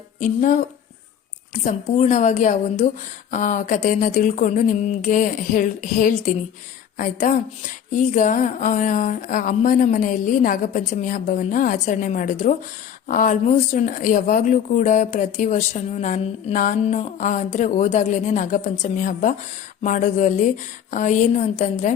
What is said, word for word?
ಇನ್ನೂ ಸಂಪೂರ್ಣವಾಗಿ ಆ ಒಂದು ಕಥೆಯನ್ನು ತಿಳ್ಕೊಂಡು ನಿಮಗೆ ಹೇಳ್ ಹೇಳ್ತೀನಿ ಆಯಿತಾ. ಈಗ ಅಮ್ಮನ ಮನೆಯಲ್ಲಿ ನಾಗಪಂಚಮಿ ಹಬ್ಬವನ್ನು ಆಚರಣೆ ಮಾಡಿದ್ರು. ಆಲ್ಮೋಸ್ಟ್ ಯಾವಾಗಲೂ ಕೂಡ ಪ್ರತಿ ವರ್ಷವೂ ನಾನು ನಾನು ಅಂದರೆ ಹೋದಾಗ್ಲೇ ನಾಗಪಂಚಮಿ ಹಬ್ಬ ಮಾಡೋದು. ಅಲ್ಲಿ ಏನು ಅಂತಂದರೆ